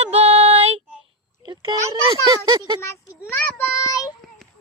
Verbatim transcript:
boy. Sigma, Sigma boy.